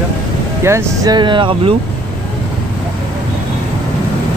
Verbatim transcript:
Yan si sir na naka-blue.